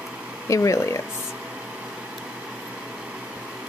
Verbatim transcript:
It really is.